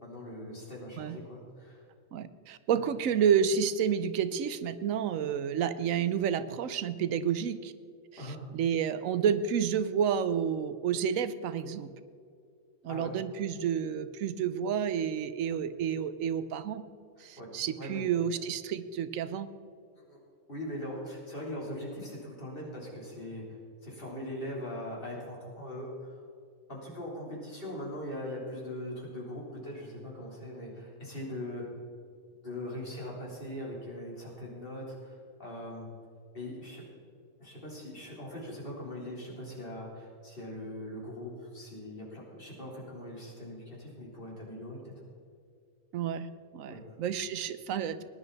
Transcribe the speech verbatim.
Maintenant le le système a Ouais. changé, quoi. Ouais. Bah, quoique le système éducatif maintenant, heu, là, il y a une nouvelle approche, hein, pédagogique. Hein hein. Les, heu on donne plus de voix aux aux élèves, par exemple. On Ah leur ouais? donne plus de plus de voix et et aux et aux et aux parents. Ouais, C'est ouais, plus, mais heu, aussi strict qu'avant. Mmh mh. Oui, mais leurs c'est vrai que leurs objectifs, c'est tout le temps le même parce que c'est c'est former l'élève à à être en com heu, un petit peu en compétition. Maintenant, il y a il y a plus de trucs de groupe peut-être, je sais pas comment c'est, mais essayer de de réussir à passer avec, heu, une certaine note. Hem, mais je sais je sais pas si je en fait, je sais pas comment il est, je sais pas s'il y a s'il y a le le groupe, s'il y a plein je sais pas en fait comment est le système éducatif, mais il pourrait être amélioré peut-être? Ouais, ouais. Ouais. Bah, je je enfin, heu